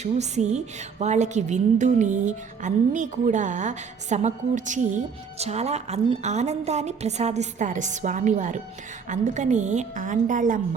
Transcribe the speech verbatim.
చూసి వాళ్ళకి విందుని అన్నీ కూడా సమకూర్చి చాలా అన్ ఆనందాన్ని ప్రసాదిస్తారు స్వామివారు. అందుకనే ఆండాళ్ళమ్మ